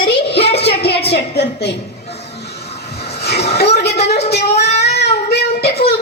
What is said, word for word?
तरी headshot headshot करतोय. पोरगे तर नुसते